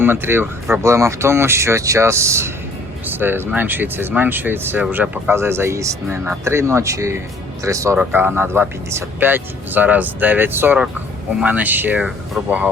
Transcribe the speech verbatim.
кілометрів. Проблема в тому, що час все зменшується, зменшується. Вже показує заїзд не на три ночі, три сорок, а на два п'ятдесят п'ять. Зараз дев'ять сорок. У мене ще, грубо говоря,